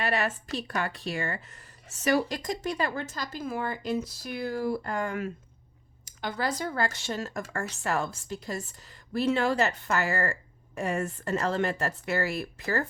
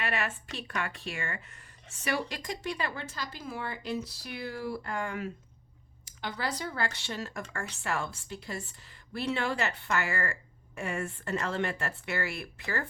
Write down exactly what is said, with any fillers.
badass peacock here. So it could be that we're tapping more into um, a resurrection of ourselves, because we know that fire is an element that's very purifying.